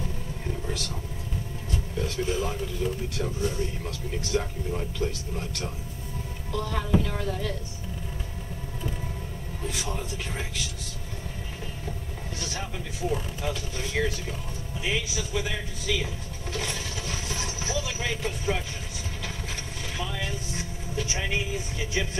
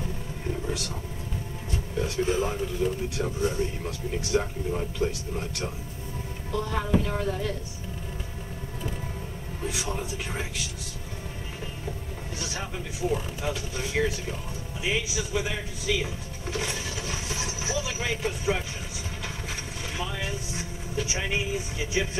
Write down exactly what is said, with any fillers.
Universal. Yes, the alignment is only temporary. He must be in exactly the right place at the right time. Well, how do we know where that is? We follow the directions. This has happened before, thousands of years ago. And the ancients were there to see it. All the great constructions. The Mayans, the Chinese, the Egyptians.